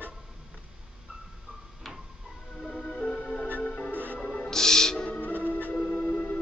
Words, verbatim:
(no speech)